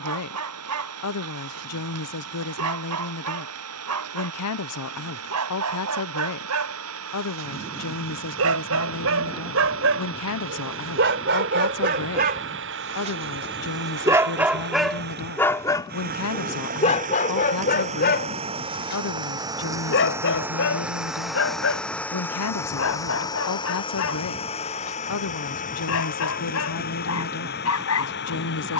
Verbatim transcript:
Great. Otherwise, Joan is as good as my lady in the dark. When candles are out, all cats are gray. Otherwise, Joan is as good as my lady in the dark. When candles are out, all cats are gray. Otherwise, Joan is as good as my lady in the dark. When candles are out, all cats are gray. Otherwise, Joan is as good as my lady in the dark. When candles are out, all cats are gray. Otherwise, Joan is as good as my lady in the dark. Joan is as